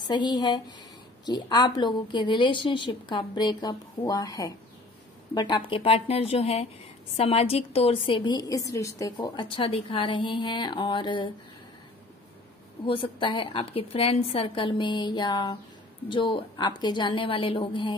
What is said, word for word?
सही है कि आप लोगों के रिलेशनशिप का ब्रेकअप हुआ है, बट आपके पार्टनर जो है सामाजिक तौर से भी इस रिश्ते को अच्छा दिखा रहे हैं और हो सकता है आपके फ्रेंड सर्कल में या जो आपके जानने वाले लोग हैं